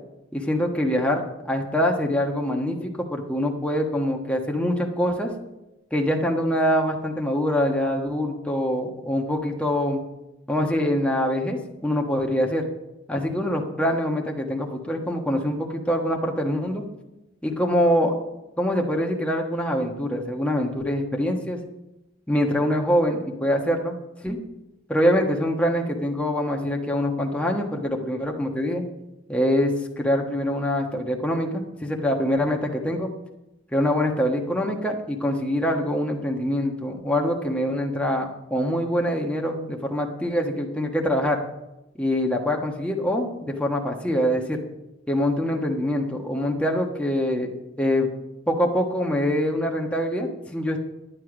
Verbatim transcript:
Y siento que viajar a esta edad sería algo magnífico porque uno puede como que hacer muchas cosas que ya estando en una edad bastante madura, ya adulto o un poquito, vamos a decir, en la vejez, uno no podría hacer. Así que uno de los planes o metas que tengo a futuro es como conocer un poquito algunas partes del mundo y como, ¿cómo se podría decir? Crear algunas aventuras, algunas aventuras y experiencias mientras uno es joven y puede hacerlo, ¿sí? Pero obviamente son planes que tengo, vamos a decir, aquí a unos cuantos años, porque lo primero, como te dije, es crear primero una estabilidad económica. Sí, esa es la primera meta que tengo, crear una buena estabilidad económica y conseguir algo, un emprendimiento o algo que me dé una entrada o muy buena de dinero de forma activa, así que tenga que trabajar y la pueda conseguir, o de forma pasiva, es decir, que monte un emprendimiento o monte algo que eh, poco a poco me dé una rentabilidad sin yo